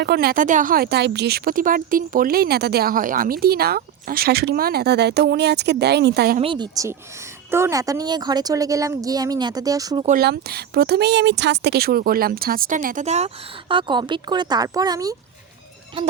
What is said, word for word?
করে নেতা দেওয়া হয়, তাই বৃহস্পতিবার দিন পড়লেই নেতা দেওয়া হয়। আমি দিই না, শাশুড়ি মা নেতা দেয়, তো উনি আজকে দেয়নি তাই আমিই দিচ্ছি। তো নেতা নিয়ে ঘরে চলে গেলাম, গিয়ে আমি নেতা দেওয়া শুরু করলাম। প্রথমেই আমি ছাঁচ থেকে শুরু করলাম। ছাঁচটা নেতা দেওয়া কমপ্লিট করে তারপর আমি